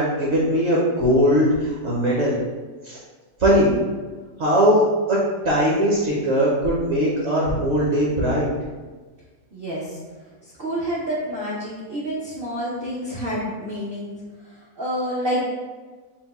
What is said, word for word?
have given me a gold a medal. Funny how a tiny sticker could make our whole day bright. Yes, school had that magic. Even small things had meanings. Uh, like